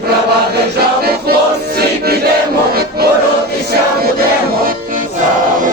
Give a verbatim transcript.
Права держави, хлопці, підемо, боротися будемо.